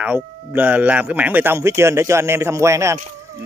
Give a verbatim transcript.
tạo là làm cái mảng bê tông phía trên để cho anh em đi tham quan đó anh.